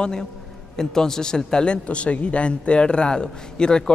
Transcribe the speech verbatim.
entonces el talento seguirá enterrado. Y